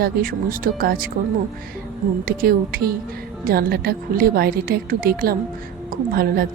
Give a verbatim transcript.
আগে সমস্ত কাজকর্ম ঘুম থেকে উঠেই জানলাটা খুলে বাইরেটা একটু দেখলাম, খুব ভালো লাগছে।